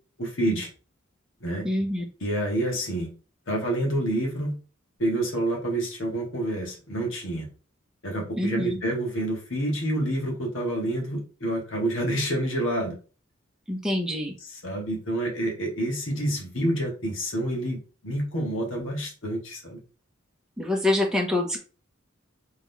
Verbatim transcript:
o feed, né. Uhum. E aí, assim, estava lendo o livro, peguei o celular para ver se tinha alguma conversa, não tinha. Daqui a pouco já me Uhum. pego vendo o feed e o livro que eu estava lendo, eu acabo já deixando de lado. Entendi. Sabe, então é é é esse desvio de atenção, ele me incomoda bastante, sabe. E você já tentou des